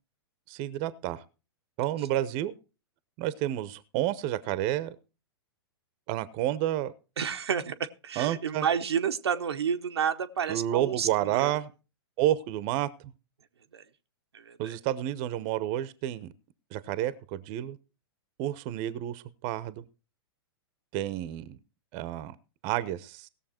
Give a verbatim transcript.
Se hidratar. Então, no Brasil, nós temos onça, jacaré, anaconda, anta, Imagina você tá no Rio, do nada aparece uma onçona. lobo-guará, porco do mato. É verdade, é Nos verdade. Estados Unidos, onde eu moro hoje, tem jacaré, crocodilo, urso negro, urso pardo, tem, hã, águias